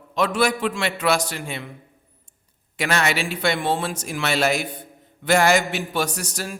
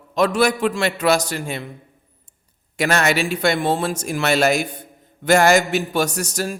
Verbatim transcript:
or do I put my trust in Him? Can I identify moments in my life where I have been persistent